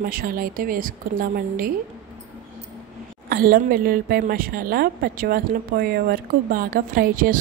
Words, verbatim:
మసాలా అయితే వేసుకుందామండి. అల్లం వెల్లుల్లిపాయ మసాలా పచ్చివాసన పోయే వరకు బాగా ఫ్రై చేసుకుందాం.